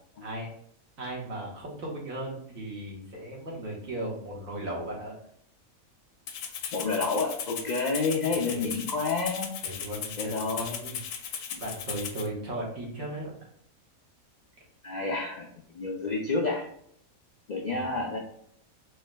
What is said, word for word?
ai ai mà không thông minh hơn thì sẽ mất người kia một nồi lẩu bạn ạ. Một nồi lẩu à? Ok, thế thì đơn giản quá. Được luôn. Được rồi. Bạn tôi tôi cho bạn đi trước đấy. Ai à, nhường tôi đi trước à? Được nha.